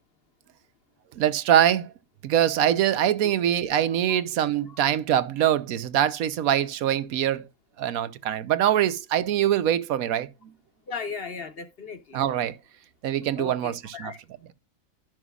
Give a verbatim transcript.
Let's try, because I just I think we I need some time to upload this. So that's the reason why it's showing peer uh, not to connect. But no worries. I think you will wait for me, right? Yeah, yeah, yeah, definitely. All right. Then we can do one more Okay, session after bye. that. Yeah.